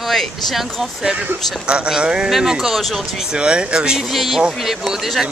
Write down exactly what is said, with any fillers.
Oui, j'ai un grand faible pour Sean Connery, ah, ah, oui, même oui. encore aujourd'hui. C'est vrai. Plus il vieillit, plus il est beau. Déjà